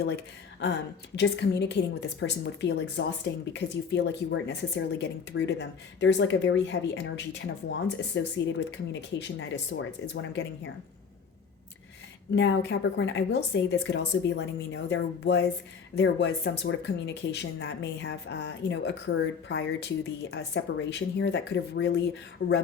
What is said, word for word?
like um, just communicating with this person would feel exhausting because you feel like you weren't necessarily getting through to them. There's like a very heavy energy, Ten of Wands, associated with communication, Knight of Swords is what I'm getting here. Now, Capricorn, I will say this could also be letting me know there was there was some sort of communication that may have, uh, you know, occurred prior to the uh, separation here that could have really rubbed